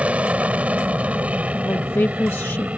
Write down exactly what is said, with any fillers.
My favorite ship.